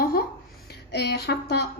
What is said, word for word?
حاطه